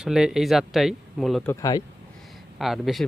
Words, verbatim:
আসলে এই জাতটাই মূলত খাই আর বেশি